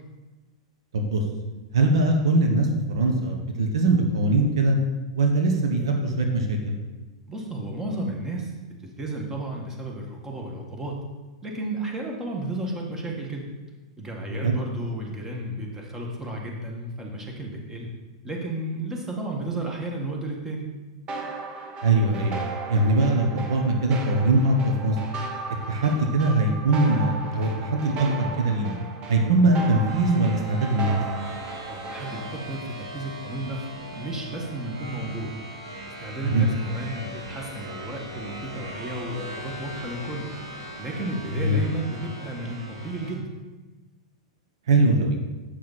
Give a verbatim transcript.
طب بُص، هل بقى كل الناس في فرنسا بتلتزم بالقوانين كده والّا لسه بيقابلوا شوية مشاكل؟ بص هو معظم الناس بتلتزم طبعا بسبب الرقابة والعقوبات، لكن أحيانا طبعا بتظهر شوية مشاكل كده. الجمعيات حلو. برضو والجيران بيتدخلوا بسرعة جدا فالمشاكل بتقل، لكن لسه طبعا بتظهر أحيانا من وقت للتاني. أيوه، أيوه. يعني بقى لو طبّقنا كده قوانين أكتر في مصر، التحدي كده هيكون أو التحدي الأكبر كده لينا، هيكون بقى التنفيذ والّا استعداد الناس؟ هو التحدي الأكبر في تنفيذ القانون نفسه، مش بس إنه يكون موجود. استعداد إمم. الناس كمان بيتحسن مع الوقت لو في توعية وعقوبات واضحة للكل، لكن البداية تمام. دايما بتبقى من التطبيق الجدي. حلو أوي.